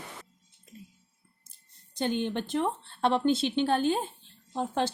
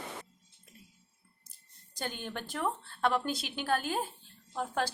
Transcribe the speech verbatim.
चलिए बच्चों, अब अपनी शीट निकालिए और फर्स्ट